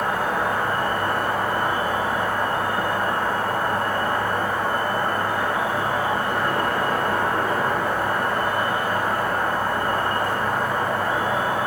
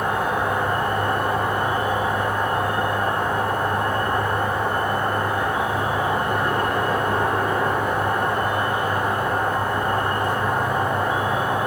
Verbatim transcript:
(no speech)